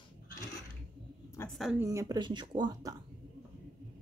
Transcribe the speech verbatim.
essa linha pra gente cortar.